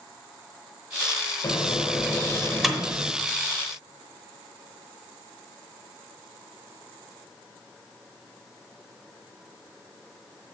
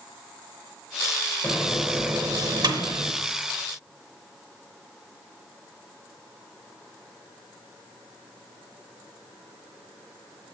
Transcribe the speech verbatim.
(no speech)